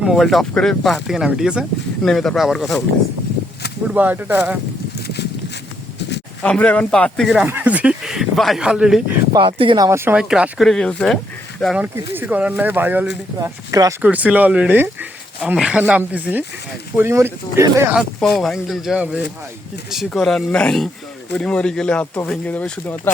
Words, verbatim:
মোবাইলটা অফ করে পাহাড় থেকে নামি, ঠিক আছে? নেমে তারপর আবার কথা বলতেছি। Good bye, tata. আমরা এখন পাহাড় থেকে নামেছি, ভাই অলরেডি পাহাড় থেকে নামার সময় ক্রাশ করে ফেলছে। এখন কিচ্ছু করার নাই, ভাই অলরেডি ক্রাশ ক্রাশ করছিল অলরেডি। আমরা নামতেছি, পরিমরি গেলে হাত পাও ভাঙ্গে যাবে, কিচ্ছু করার নাই। পরিমরি গেলে হাত পাও ভেঙে যাবে শুধুমাত্র